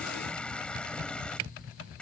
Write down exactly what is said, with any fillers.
(no speech)